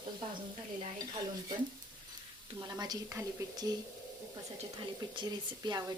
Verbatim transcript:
भाजून झालेला आहे खालून पण. तुम्हाला माझी थालीपीठची उपासाच्या थालीपीठची रेसिपी आवडली